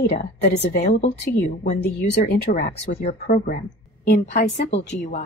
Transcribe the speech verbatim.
data that is available to you when the user interacts with your program. In PySimple G U I,